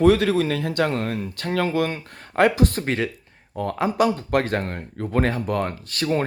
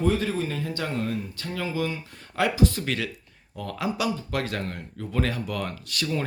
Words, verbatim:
보여드리고 있는 현장은 창녕군 알프스빌 어, 안방 북박이장을 요번에 한번 시공을